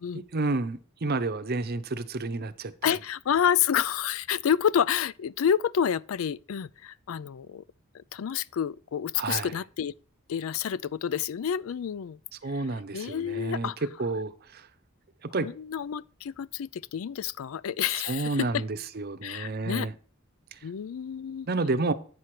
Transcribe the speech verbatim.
いうん、今では全身ツルツルになっちゃっえ、て。わあ、すごい。ということはえ、ということはやっぱり、うん、あの、楽しくこう美しくなっはい。ていっていらっしゃるってことですよね。うん。そうなんでえすよえ、ね。あ、結構やっぱりこんなおまけがついてきていいんですか？え、そうなんですよね。ね。うーん。なのでもう